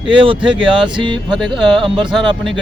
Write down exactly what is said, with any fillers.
ਇਹ ਉੱਥੇ ਗਿਆ ਸੀ ਫਤਿਹ ਅੰਮ੍ਰਿਤਸਰ ਆਪਣੀ